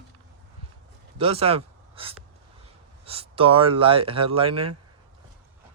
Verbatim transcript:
It does have Starlight headliner.